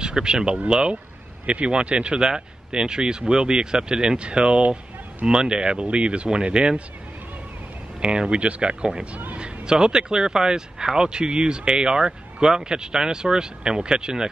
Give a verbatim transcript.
description below if you want to enter that. The entries will be accepted until Monday, I believe, is when it ends. And we just got coins. So I hope that clarifies how to use A R. Go out and catch dinosaurs, and we'll catch you in the next